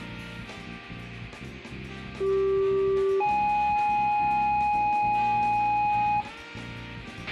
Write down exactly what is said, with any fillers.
(no speech)